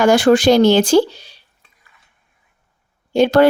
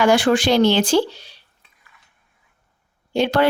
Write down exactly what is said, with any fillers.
সাদা সর্ষে নিয়েছি। এরপরে